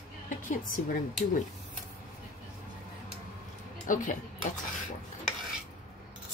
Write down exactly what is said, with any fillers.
I can't see what I'm doing. Okay, that's a fork.